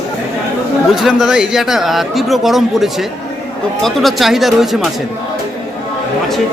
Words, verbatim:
বলছিলাম দাদা, এই যে একটা তীব্র গরম পড়েছে, তো কতটা চাহিদা রয়েছে মাছের? মাছের